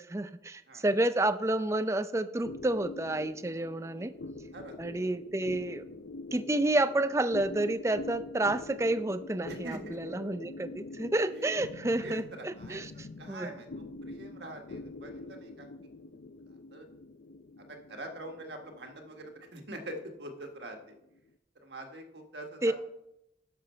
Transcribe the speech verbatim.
हां, सगळंच आपलं मन असं तृप्त होतं आईच्या जेवणाने खरंच. आणि ते कितीही आपण खाल्लं तरी त्याचा त्रास काही होत नाही आपल्याला म्हणजे कधीच. तेच तर आहे. काय माहित तो प्रेम राहते. बघितलं नाही का, की आता आता घरात राहून राहिले आपलं भांडण वगैरे तर कधी ना कधी होतच राहते. तर माझंही खूपदा असं ते झालं.